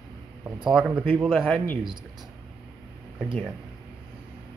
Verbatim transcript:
But I'm talking to the people that hadn't used it. Again.